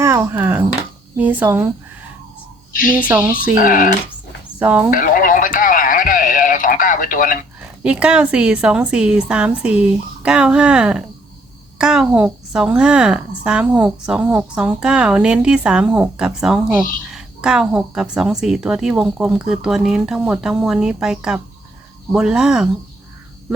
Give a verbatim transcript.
เก้าหางมีสองมีสองสี่สองลงลงไปเก้าหางก็ได้สองเก้าไปตัวหนึ่งมีเก้าสี่สองสี่สามสี่เก้าห้าเก้าหกสองห้าสามหกสองหกสองเก้าเน้นที่สามหกกับสองหกเก้าหกกับสองสี่ตัวที่วงกลมคือตัวเน้นทั้งหมดทั้งมวลนี้ไปกับบนล่าง